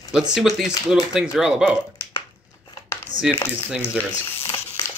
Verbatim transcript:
let's see what these little things are all about. Let's see if these things are as